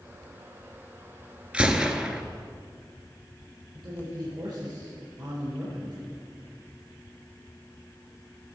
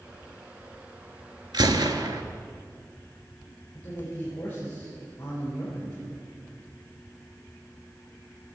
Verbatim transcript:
To complete courses on your country.